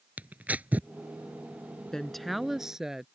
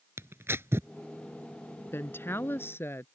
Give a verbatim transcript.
Then Talus said,